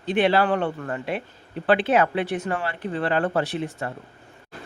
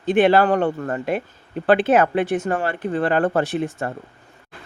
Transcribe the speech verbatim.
ఇది ఎలా అమలు అవుతుందంటే, ఇప్పటికే అప్లై చేసిన వారికి వివరాలు పరిశీలిస్తారు.